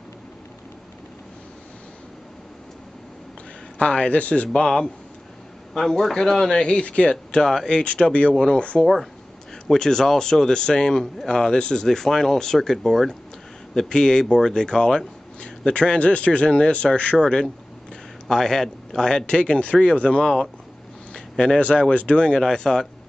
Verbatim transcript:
Hi, this is Bob. I'm working on a Heathkit uh, H W one oh four, which is also the same. Uh, this is the final circuit board, the P A board they call it. The transistors in this are shorted. I had I had taken three of them out, and as I was doing it I thought,